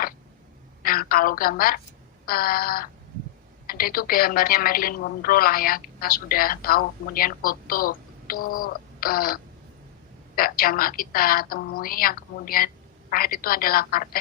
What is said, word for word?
Nah, kalau gambar, uh, ada itu gambarnya Marilyn Monroe lah ya, kita sudah tahu. Kemudian foto, foto uh, gak jamak kita temui, yang kemudian terakhir itu adalah kartu